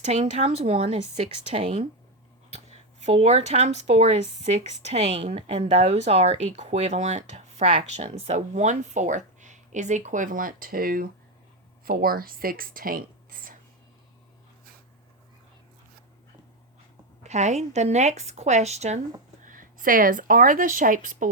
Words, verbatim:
sixteen times one is sixteen. four times four is sixteen, and those are equivalent fractions. So one fourth is equivalent to four sixteenths. Okay, the next question says, are the shapes below